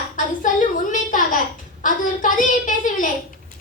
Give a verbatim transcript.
அது சொல்லும் உண்மைக்காக. அது ஒரு கதையை பேசவில்லை.